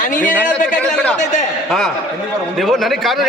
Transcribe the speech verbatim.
ನೀವು ನನಗೆ ಕಾನೂನು